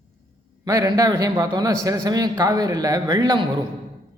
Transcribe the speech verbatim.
மாதிரி ரெண்டாவது விஷயம் பார்த்தோன்னா சில சமயம் காவேரியில் வெள்ளம் வரும்.